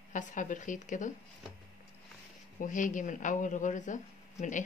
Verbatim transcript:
هسحب الخيط كده وهاجي من اول غرزة من